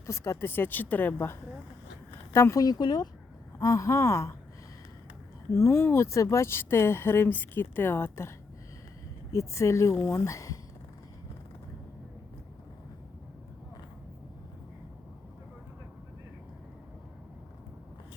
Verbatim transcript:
Спускатися чи треба? Треба. Там фунікульор? Ага. Ну, це, бачите, Римський театр. І це Ліон.